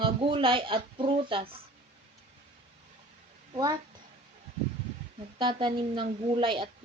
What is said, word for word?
mga gulay at prutas. What? Nagtatanim ng gulay at